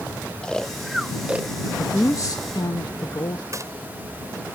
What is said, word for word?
The goose and the bull.